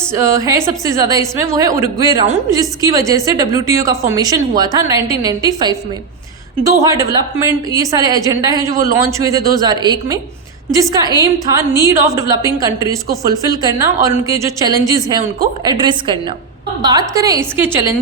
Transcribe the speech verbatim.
है सबसे ज़्यादा इसमें वो है उरुग्वे राउंड, जिसकी वजह से डब्ल्यूटीओ का फॉर्मेशन हुआ था नाइनटीन नाइंटी फाइव में। दोहा डेवलपमेंट, ये सारे एजेंडा हैं जो वो लॉन्च हुए थे दो हज़ार एक में, जिसका एम था नीड ऑफ डेवलपिंग कंट्रीज़ को फुलफिल करना और उनके जो चैलेंजेस हैं उनको एड्रेस करना। अब बात करें इसके चैलेंज